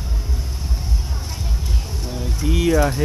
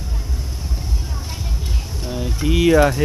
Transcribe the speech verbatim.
ही आहे